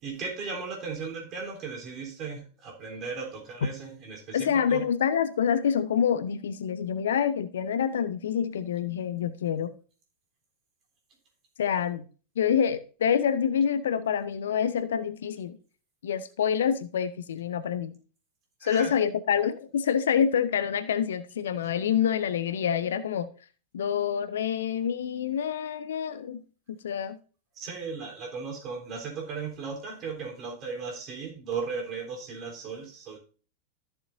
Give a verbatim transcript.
¿Y qué te llamó la atención del piano que decidiste aprender a tocar ese en O sea, me específico? gustan las cosas que son como difíciles. Y yo miraba que el piano era tan difícil que yo dije, yo quiero. O sea, yo dije, debe ser difícil, pero para mí no debe ser tan difícil. Y spoiler, sí fue difícil y no aprendí. Solo sabía tocar, un- solo sabía tocar una canción que se llamaba El himno de la alegría. Y era como, do, re, mi, na, na. O sea, Sí, la, la conozco. La sé tocar en flauta. Creo que en flauta iba así: do, re, re, do, si, la, sol, sol.